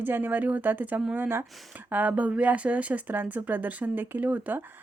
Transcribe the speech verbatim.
जानेवारी होता त्याच्यामुळं ना भव्य असं शस्त्रांचं प्रदर्शन देखील होतं.